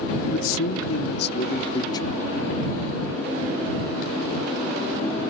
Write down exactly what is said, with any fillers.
It seemed he was very rich.